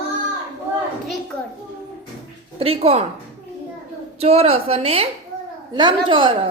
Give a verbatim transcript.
ત્રિકોણ, ચોરસ અને લંબચોરસ.